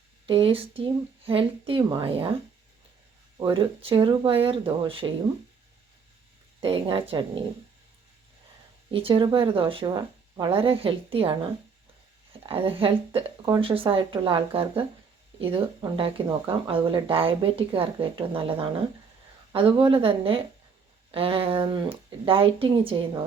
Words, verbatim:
ടേസ്റ്റിയും ഹെൽത്തിയുമായ ഒരു ചെറുപയർ ദോശയും തേങ്ങാ ചട്നിയും. ഈ ചെറുപയർ ദോശ വളരെ ഹെൽത്തിയാണ്. അത് ഹെൽത്ത് കോൺഷ്യസ് ആയിട്ടുള്ള ആൾക്കാർക്ക് ഇത് ഉണ്ടാക്കി നോക്കാം. അതുപോലെ ഡയബറ്റിക്കാർക്ക് ഏറ്റവും നല്ലതാണ്. അതുപോലെ തന്നെ ഡയറ്റിങ് ചെയ്യുന്നവർ